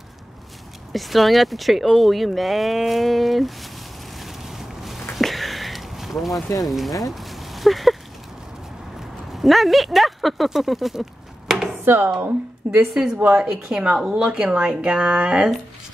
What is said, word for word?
It's throwing out the tree. Oh, you mad? Bro Montana, you mad? Not me, no. So, this is what it came out looking like, guys.